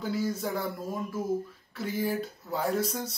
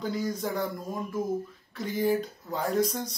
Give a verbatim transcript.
companies that are known to create viruses